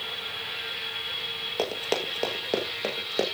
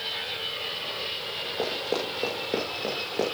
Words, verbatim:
(no speech)